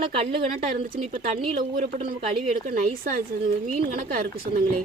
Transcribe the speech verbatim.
கல்லு கணக்கா இருந்துச்சுன்னு இப்போ தண்ணியில் ஊற போட்டு நம்ம கழுவி எடுக்க நைஸாக மீன் கணக்காக இருக்குது சொந்தங்களே.